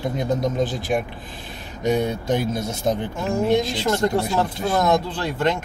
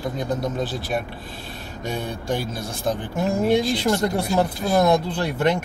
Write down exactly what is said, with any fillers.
Pewnie będą leżeć jak te inne zestawy, które mieliśmy tego smartfona na dłużej w rękę.